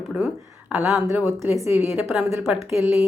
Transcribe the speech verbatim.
ఇప్పుడు అలా అందులో ఒత్తులేసి వేరే ప్రమిదలు పట్టుకెళ్ళి